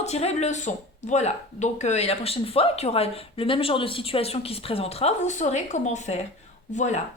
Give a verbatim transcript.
tirer une leçon. Voilà, donc euh, et la prochaine fois qu'il y aura le même genre de situation qui se présentera, vous saurez comment faire. Voilà.